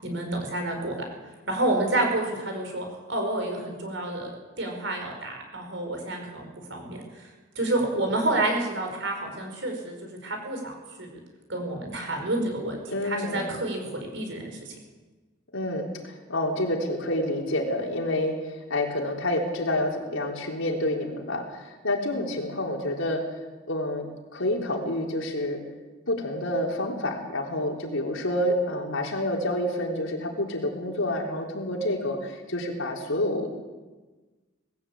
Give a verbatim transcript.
你们等下再过来。然后我们再过去，他就说，哦，我有一个很重要的电话要打，然后我现在可能不方便。就是我们后来意识到，他好像确实就是他不想去跟我们谈论这个问题，他是在刻意回避这件事情。嗯，哦，这个挺可以理解的，因为，哎，可能他也不知道要怎么样去面对你们吧。那这种情况，我觉得，呃，可以考虑就是不同的方法，然后就比如说，呃，马上要交一份就是他布置的工作啊，然后通过这个就是把所有